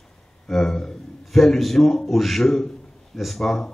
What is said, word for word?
euh, fait allusion au jeu, n'est-ce pas,